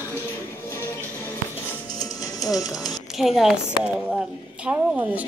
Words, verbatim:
Oh god. Okay guys, so um, Carol and